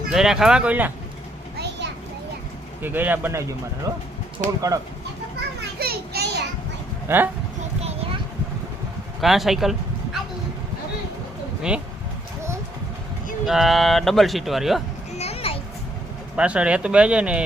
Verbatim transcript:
ગયરા ખાવા કોઈલા કે ગયરા બનાવજો મારે હો થોડ કડક હે કहाँ साइकिल डबल सीट वाली हो पास हेतु बह जाए ने